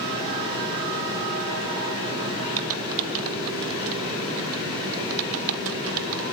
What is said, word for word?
(no speech)